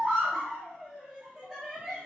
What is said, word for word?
(no speech)